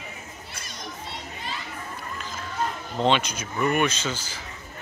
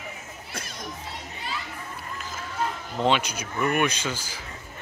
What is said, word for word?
Um monte de bruxas.